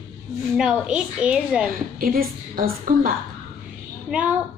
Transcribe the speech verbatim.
No, it isn't. It is a scumbag. No,